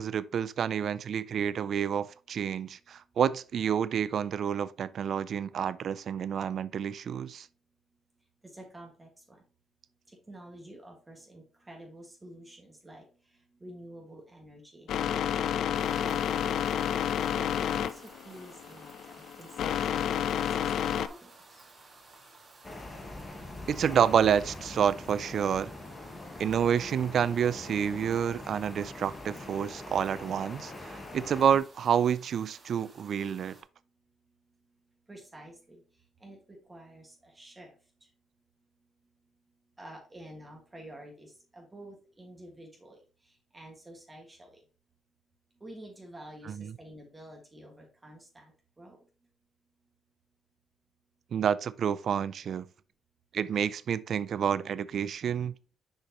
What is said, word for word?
ripples can eventually create a wave of change. What's your take on the role of technology in addressing environmental issues? That's a complex one. Technology offers incredible solutions like renewable energy and sustainability, but it also feels like a disadvantage in some areas. It's a double-edged sword for sure. Innovation can be a savior and a destructive force all at once. It's about how we choose to wield it. Precisely, and it requires a shift uh, in uh, priorities, uh, both individually and socially. We need to value Mhm. sustainability over constant growth. That's a profound shift. It makes me think about education.